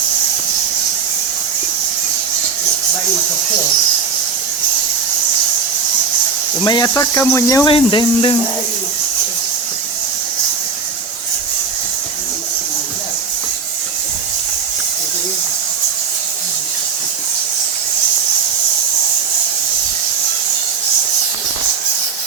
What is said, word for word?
Umeyataka mwenyewe ndende.